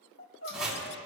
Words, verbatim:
(no speech)